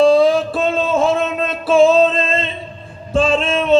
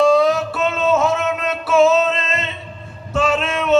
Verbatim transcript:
কলহরণ করে তারে